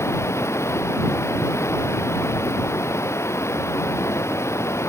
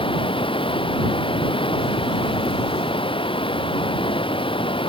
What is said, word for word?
(no speech)